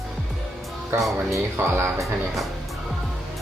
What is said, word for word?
ก็วันนี้ขอลาไปแค่นี้ครับ